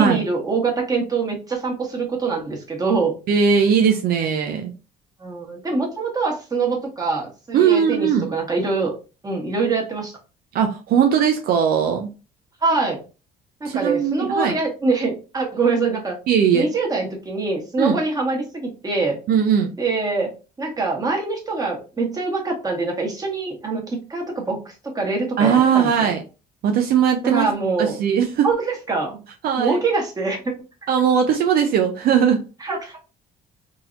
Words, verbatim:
はい。にいる大型犬とめっちゃ散歩することなんですけど、えー、いいですね。うん、でももともとはスノボとかう水泳、テニんうんうん。スとかなんかいろいろ、うん、いろいろやってました。あ、本当ですか？はい。なんかね、スちなみに、ノボや、はい。ね、あ、ごめんなさい。なんか、いえいえ。にじゅう代の時にスノボにうん。ハマりすぎて、うんうん。で、なんか、周りの人がめっちゃ上手かったんで、なんか一緒に、あの、キッカーとかボックスとかレールとかやってたああ、んですよ。はい。私もやってだからました、もう、昔。本当ですか？もうはい。大怪我して。あ、もう私もですよ。